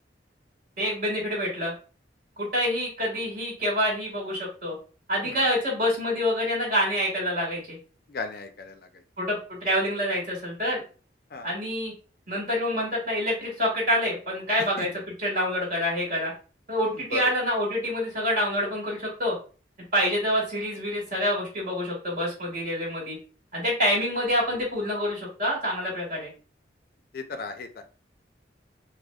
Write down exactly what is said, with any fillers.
ते एक बेनिफिट भेटलं. कुठंही, कधीही, केव्हाही बघू शकतो. आधी काय व्हायचं बसमध्ये वगैरे ना गाणी ऐकायला लागायचे. गाणे ऐकायला लागायचे. कुठं ट्रॅव्हलिंगला जायचं असेल तर. हां. आणि नंतर मग म्हणतात ना इलेक्ट्रिक सॉकेट आले, पण काय बघायचं पिक्चर डाउनलोड करा, हे करा. तर ओ-टी-टी आला बरोबर. ना, ओ-टी-टीमध्ये सगळं डाउनलोड पण करू शकतो. आणि पाहिजे तेव्हा सीरीज-बिरीज सगळ्या गोष्टी बघू शकतो बसमध्ये, रेल्वेमध्ये आणि त्या टायमिंगमध्ये आपण ते पूर्ण करू शकतो हां, चांगल्या प्रकारे. ते तर आहेच आहे.